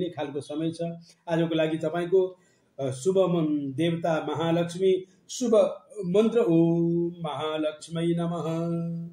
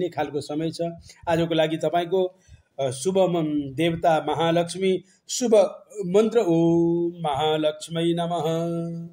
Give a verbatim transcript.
खालको समय छ। आजको लागि तपाईको शुभ देवता महालक्ष्मी, शुभ मन्त्र ओम महालक्ष्मी नमः।